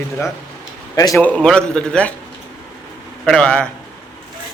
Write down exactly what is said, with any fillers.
இதுதான் கணேஷ் மூணாவது தொட்டுதா கடவா